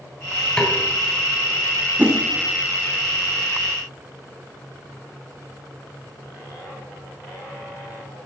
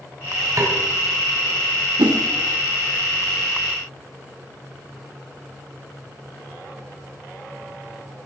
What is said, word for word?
(no speech)